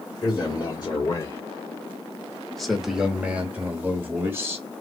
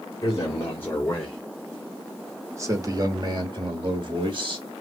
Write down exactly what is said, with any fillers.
"Hear them nugs our way," said the young man in a low voice.